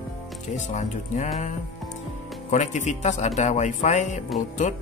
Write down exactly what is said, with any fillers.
Oke, selanjutnya konektivitas ada WiFi, Bluetooth,